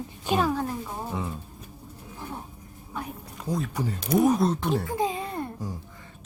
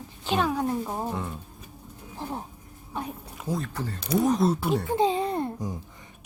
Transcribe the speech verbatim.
키랑 어. 하는 거. 어. 봐봐. 아, 오 이쁘네. 오 이거 이쁘네. 이쁘네. 어.